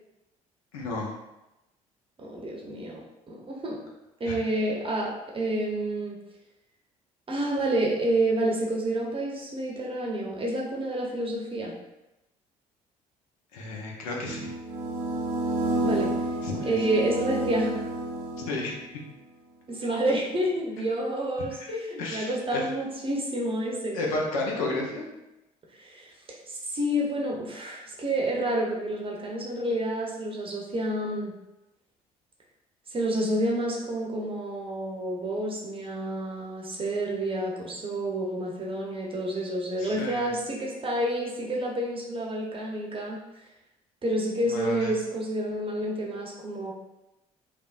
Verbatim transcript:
Oh, Dios mío. Eh, ah, em, ah, vale, eh, vale, se considera un país mediterráneo. ¿Es la cuna de la filosofía? Vale. Eh, ¿es Grecia? Vale. Dios. Me ha costado ¿Es, muchísimo ese. es balcánico Grecia? Sí, bueno, uf, es que es raro porque los Balcanes en realidad se los asocian, se los asocia más con como Bosnia, Serbia, Kosovo, Macedonia y todos esos. Eh, Sí, Grecia sí que está ahí, sí que es la península balcánica, pero sí que se vale. les considera normalmente más como